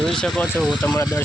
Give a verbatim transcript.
જોઈ શકો છો હું તમારા